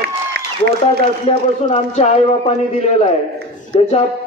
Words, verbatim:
पोटात असल्यापासून आमच्या आई बापांनी दिलेला आहे त्याच्या